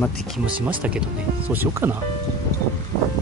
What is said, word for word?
なって気もしましたけどね。そうしようかな。